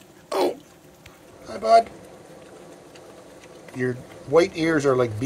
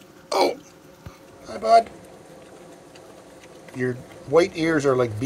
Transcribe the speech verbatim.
Oh! Hi, bud. Your white ears are like